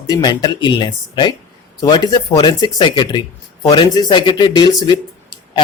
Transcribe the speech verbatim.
the mental illness, right? So what is a forensic psychiatry? Forensic psychiatry deals with